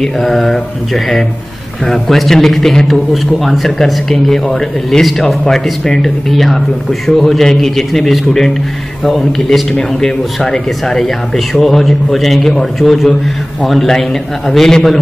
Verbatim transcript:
जो है क्वेश्चन लिखते हैं तो उसको आंसर कर सकेंगे, और लिस्ट ऑफ पार्टिसिपेंट भी यहाँ पे उनको शो हो जाएगी। जितने भी स्टूडेंट उनकी लिस्ट में होंगे वो सारे के सारे यहाँ पे शो हो हो जाएंगे, और जो जो ऑनलाइन अवेलेबल